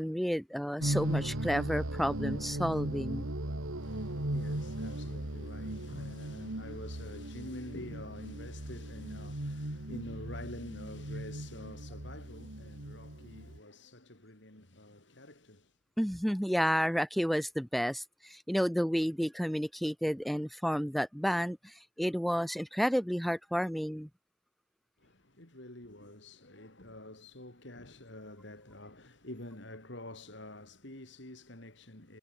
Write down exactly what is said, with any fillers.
Read uh, so much clever problem solving. Yes, absolutely right. And I was uh, genuinely uh, invested in uh, in uh, Ryland uh, Grace uh, survival, and Rocky was such a brilliant uh, character. Yeah, Rocky was the best. You know, the way they communicated and formed that band, it was incredibly heartwarming. It really was. It uh, so cash uh, that uh, even across uh, species connection